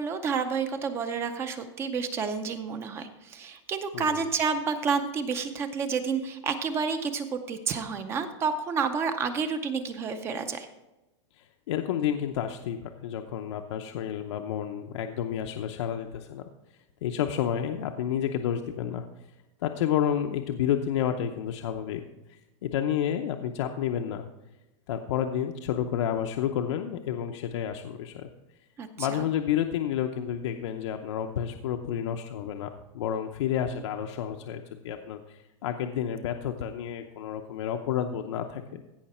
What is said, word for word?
হলেও ধারাবাহিকতা বজায় রাখা সত্যিই বেশ চ্যালেঞ্জিং মনে হয়। কিন্তু হুম। কাজের চাপ বা ক্লান্তি বেশি থাকলে যেদিন একেবারেই কিছু করতে ইচ্ছা হয় না, তখন আবার আগের রুটিনে কিভাবে ফেরা যায়? এরকম দিন কিন্তু আসতেই পারে যখন আপনার শরীর বা মন একদমই আসলে সাড়া দিতেছে না। তো এইসব সময়ে আপনি নিজেকে দোষ দিবেন না। তার চেয়ে বরং একটু বিরতি নেওয়াটাই কিন্তু স্বাভাবিক। এটা নিয়ে আপনি চাপ নিবেন না। তার পরের দিন ছোট করে আবার শুরু করবেন এবং সেটাই আসল বিষয়। মাঝে, আচ্ছা। মাঝে বিরতি নিলেও কিন্তু দেখবেন যে আপনার অভ্যাস পুরোপুরি নষ্ট হবে না। বরং ফিরে আসাটা আরো সহজ হয় যদি আপনার আগের দিনের ব্যর্থতা নিয়ে কোন রকমের অপরাধবোধ না থাকে।